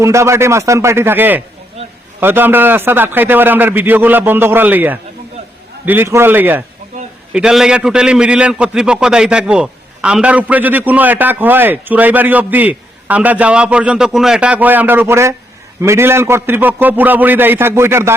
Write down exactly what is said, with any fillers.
কোনটা পার্টি মাস্তান পার্টি থাকে হয়তো আমরা রাস্তাতে আটকাইতে পারে আমরা ভিডিওগুলা বন্ধ করার লাগিয়া ডিলিট করার লাগিয়া এটার লাগিয়া টোটালি মিডিল্যান্ড কর্তৃপক্ষ দায়ী থাকবো। আমরার উপরে যদি কোনো অ্যাটাক হয় চুরাইবাড়ি অবধি আমরা যাওয়া পর্যন্ত কোনো অ্যাটাক হয় আমরার উপরে মিডিল্যান্ড কর্তৃপক্ষ পুরাপুরি দায়ী থাকবো। এটার